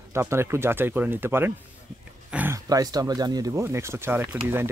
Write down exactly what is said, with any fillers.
তো আপনারা একটু যাচাই করে নিতে পারেন। প্রাইসটা আমরা জানিয়ে দেব। নেক্সট হচ্ছে আর একটা ডিজাইন